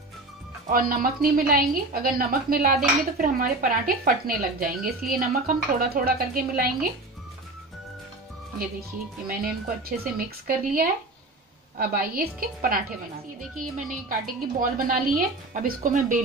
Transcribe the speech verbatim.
और नमक नहीं मिलाएंगे। अगर नमक मिला देंगे तो फिर हमारे पराठे फटने लग जाएंगे, इसलिए नमक हम थोड़ा थोड़ा करके मिलाएंगे। ये देखिए कि मैंने इनको अच्छे से मिक्स कर लिया है। अब आइए इसके पराठे बना। ये देखिए मैंने कांटे की बॉल बना ली है। अब इसको मैं बेल